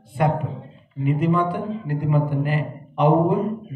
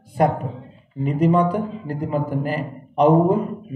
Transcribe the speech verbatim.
සැප. නිදිමත නිදිමත නැහැ. අවුව